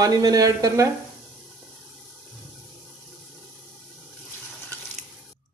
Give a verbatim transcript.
पानी मैंने ऐड करना है।